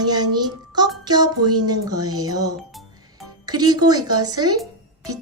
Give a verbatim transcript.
방향이 꺾여 보이는 거예요. 그리고 이것을